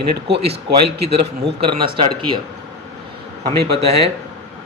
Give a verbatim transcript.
Magnet को इस coil की तरफ मूव करना स्टार्ट किया। हमें पता है